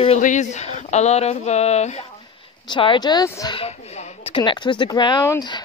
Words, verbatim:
release a lot of uh, charges to connect with the ground.